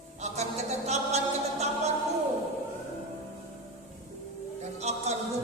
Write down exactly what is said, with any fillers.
akan ketetapan-ketetapan-Mu dan akan